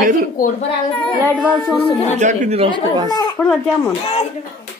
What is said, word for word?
code पर आवे red वाल सोनू क्या किन रॉस के पास पर क्या मन